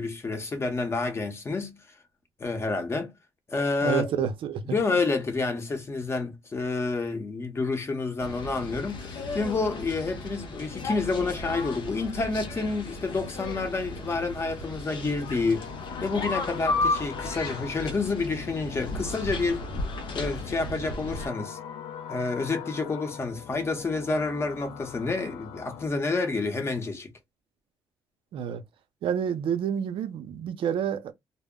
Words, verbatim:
bir süresi. Benden daha gençsiniz e, herhalde. E, Evet, evet. Değil mi? Öyledir yani sesinizden, e, duruşunuzdan onu anlıyorum. Şimdi bu e, hepiniz, ikiniz de buna şahit olduk. Bu internetin işte doksanlardan itibaren hayatımıza girdiği ve bugüne kadarki şeyi kısaca, şöyle hızlı bir düşününce, kısaca bir e, şey yapacak olursanız, e, özetleyecek olursanız, faydası ve zararları noktası ne, aklınıza neler geliyor hemencecik? Evet. Yani dediğim gibi bir kere